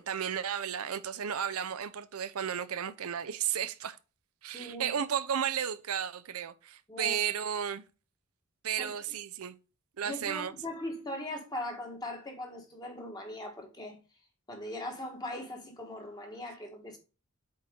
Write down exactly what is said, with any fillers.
también habla, entonces no hablamos en portugués cuando no queremos que nadie sepa. Es Sí, un poco mal educado, creo, sí. pero, pero sí, sí, lo Yo tengo hacemos. muchas historias para contarte cuando estuve en Rumanía, porque cuando llegas a un país así como Rumanía, que es